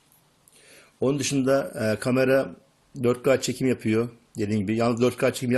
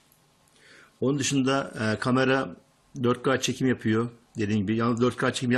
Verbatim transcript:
Onun dışında e, kamera dört K çekim yapıyor. Dediğim gibi yalnız dört K çekim